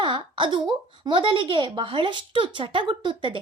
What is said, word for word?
ಅದು ಮೊದಲಿಗೆ ಬಹಳಷ್ಟು ಚಟಗುಟ್ಟುತ್ತದೆ.